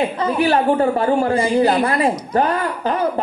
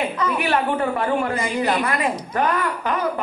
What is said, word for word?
Iki lagu terbaru mereka ini lah mana?